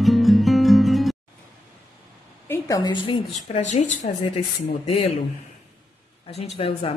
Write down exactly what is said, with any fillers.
Então, meus lindos, para a gente fazer esse modelo, a gente vai usar